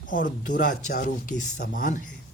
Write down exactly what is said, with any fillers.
और दुराचारों के समान है।